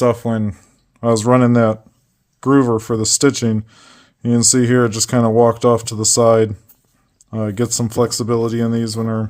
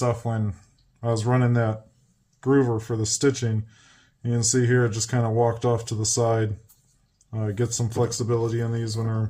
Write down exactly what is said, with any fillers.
stuff when I was running that groover for the stitching. You can see here it just kind of walked off to the side. Uh, get some flexibility in these when they're